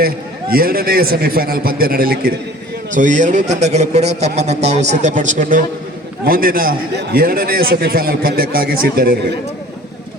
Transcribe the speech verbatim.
ಎರಡನೇ ಸೆಮಿಫೈನಲ್ ಪಂದ್ಯ ನಡೆಯಲಿಕ್ಕಿದೆ. ಸೊ ಈ ಎರಡೂ ತಂಡಗಳು ಕೂಡ ತಮ್ಮನ್ನು ತಾವು ಸಿದ್ಧಪಡಿಸಿಕೊಂಡು ಮುಂದಿನ ಎರಡನೇ ಸೆಮಿಫೈನಲ್ ಪಂದ್ಯಕ್ಕಾಗಿ ಸಿದ್ಧರಿರಬೇಕು.